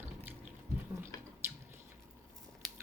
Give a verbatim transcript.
(no speech)